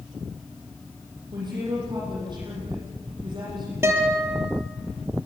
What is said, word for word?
When Fyodor Pavlovich heard of it, he was at his feet.